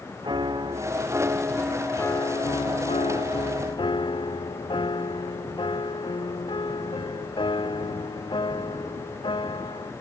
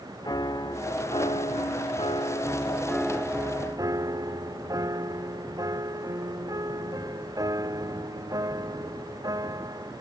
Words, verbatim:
(no speech)